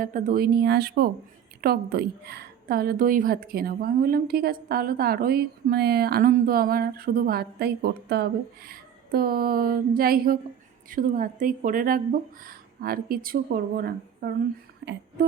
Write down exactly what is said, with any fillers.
একটা দই নিয়ে আসবো, টক দই, তাহলে দই ভাত খেয়ে নেবো। আমি বললাম ঠিক আছে, তাহলে তো আরোই মানে আনন্দ আমার, শুধু ভাতটাই করতে হবে। তো যাই হোক, শুধু ভাতটাই করে রাখবো, আর কিছু করব না, কারণ এত